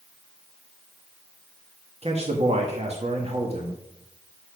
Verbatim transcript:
Catch the boy, Casper, and hold him.